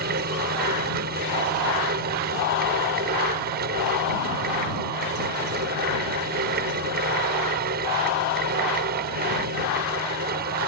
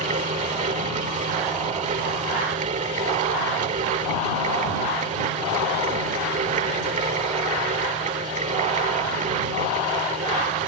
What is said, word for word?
(no speech)